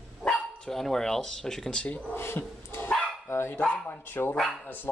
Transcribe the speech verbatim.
to anywhere else, as you can see. uh, he doesn't mind children as long